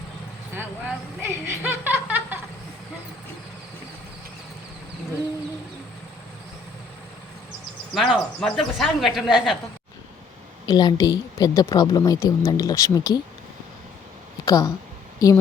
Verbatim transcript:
ఇలాంటి పెద్ద ప్రాబ్లం అయితే ఉందండి లక్ష్మికి. ఇక